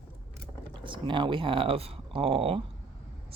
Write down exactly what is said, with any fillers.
So now we have all